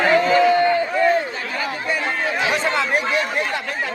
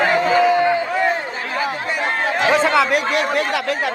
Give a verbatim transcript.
Beca, beca, beca, beca.